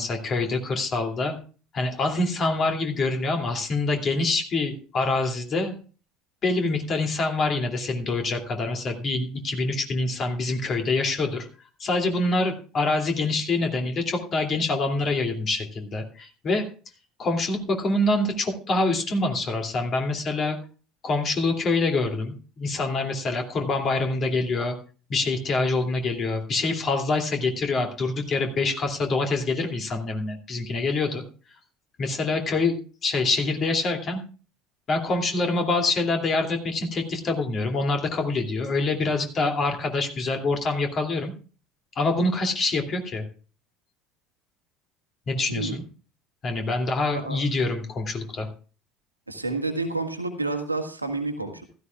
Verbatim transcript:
mesela köyde, kırsalda hani az insan var gibi görünüyor ama aslında geniş bir arazide belli bir miktar insan var yine de seni doyuracak kadar. Mesela bin, iki bin, üç bin insan bizim köyde yaşıyordur. Sadece bunlar arazi genişliği nedeniyle çok daha geniş alanlara yayılmış şekilde. Ve komşuluk bakımından da çok daha üstün bana sorarsan. Ben mesela komşuluğu köyde gördüm. İnsanlar mesela Kurban Bayramı'nda geliyor, bir şeye ihtiyacı olduğunda geliyor. Bir şey fazlaysa getiriyor abi. Durduk yere beş kasa domates gelir mi insanın evine? Bizimkine geliyordu. Mesela köy şey şehirde yaşarken ben komşularıma bazı şeylerde yardım etmek için teklifte bulunuyorum. Onlar da kabul ediyor. Öyle birazcık daha arkadaş, güzel bir ortam yakalıyorum. Ama bunu kaç kişi yapıyor ki? Ne düşünüyorsun? Hani ben daha iyi diyorum komşulukta. Senin dediğin komşuluk biraz daha samimi komşuluk.